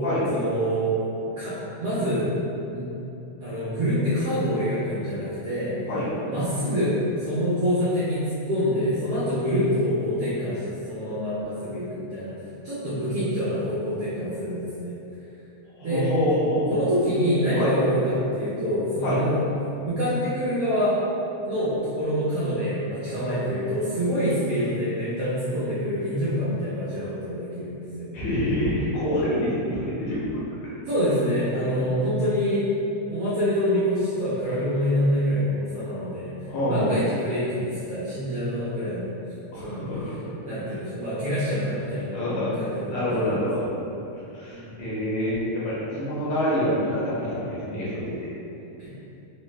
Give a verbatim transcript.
そはい。の、か、まず、んあの、ぐるってカーブを描くんじゃなくて、はい。まっすぐその交差点に突っ込んで、その後ぐるっと方向転換してそのまままっすぐ行くみたいな、ちょっと不緊張な方向転換をするんですね。で、ほうほうほうほこの時にう。何はい。が起こるかっていうと、そはい。の、向かってくる側のところの角で待ち構えてると、すごいスピードで上から突っ込んでくる臨場感みたいなのを味わうことができるんですよ。へえ、怖いですね。そうですね。あの、本当にお祭りのみこしとは比べ物にならないぐらいの重さなので、万が一はブレーキミスったら死んじゃうなぐらいのことにあ。なってるんですよ。まあ、怪我しちゃうなみたいなああ、感覚なるほど、なるほど。なんですよ。へえ、やっぱり地元ならではの見方もあるんですね、それって。